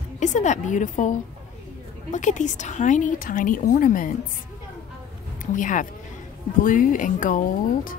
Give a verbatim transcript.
Isn't that beautiful? Look at these tiny, tiny ornaments. We have blue and gold.